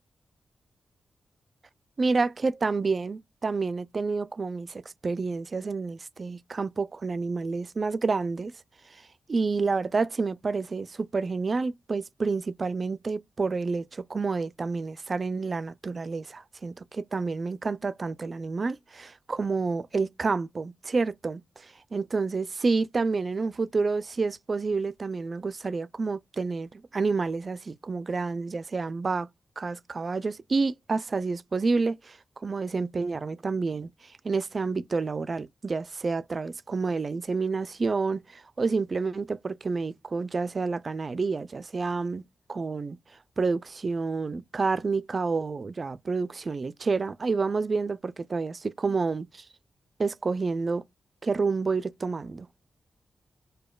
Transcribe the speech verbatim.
Mira que también, también he tenido como mis experiencias en este campo con animales más grandes y la verdad sí me parece súper genial, pues principalmente por el hecho como de también estar en la naturaleza. Siento que también me encanta tanto el animal como el campo, ¿cierto? Entonces sí, también en un futuro, si es posible, también me gustaría como tener animales así como grandes, ya sean vacas, caballos y hasta si es posible como desempeñarme también en este ámbito laboral, ya sea a través como de la inseminación o simplemente porque me dedico ya sea a la ganadería, ya sea mm, con producción cárnica o ya producción lechera. Ahí vamos viendo porque todavía estoy como escogiendo qué rumbo ir tomando.